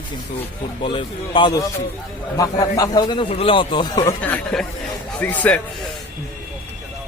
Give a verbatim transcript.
কিন্তু ফুটবলে পারদর্শী, মাথাও কিন্তু ফুটবলের মতো। ঠিক আছে,